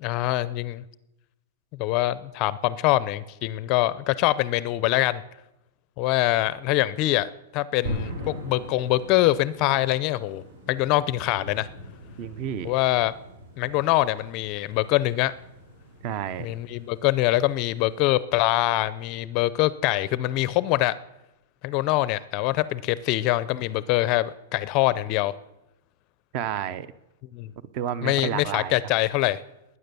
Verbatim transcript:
อ่าจริงถ้าเกิดว่าถามความชอบเนี่ยจริงๆมันก็ก็ชอบเป็นเมนูไปแล้วกันเพราะว่าถ้าอย่างพี่อ่ะถ้าเป็นพวกเบอร์กงเบอร์เกอร์เฟรนช์ฟรายอะไรเงี้ยโหแมคโดนัลด์กินขาดเลยนะจริงพี่เพราะว่าแมคโดนัลด์เนี่ยมันมีเบอร์เกอร์เนื้อใช่มันมีเบอร์เกอร์เนื้อแล้วก็มีเบอร์เกอร์ปลามีเบอร์เกอร์ไก่คือมันมีครบหมดอะแมคโดนัลด์เนี่ยแต่ว่าถ้าเป็น เค เอฟ ซี ใช่ไหมมันก็มีเบอร์เกอร์แค่ไก่ทอดอย่างเดียวใช่อืมถือว่าไม่ไม่ค่อยหลากไม่หลายครับ สาแก่ใจเท่าไหร่